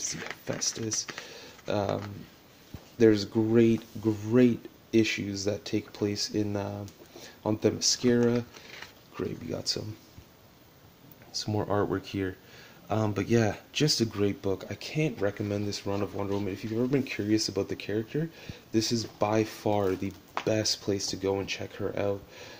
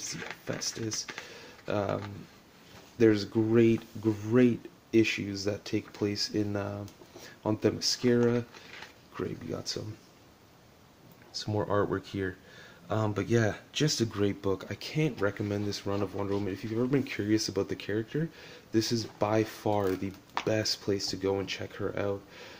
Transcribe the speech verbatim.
Z F Fest is. Um, there's great, great issues that take place in uh, on Themyscira. Great, we got some some more artwork here. Um, but yeah, just a great book. I can't recommend this run of Wonder Woman. If you've ever been curious about the character, this is by far the best place to go and check her out.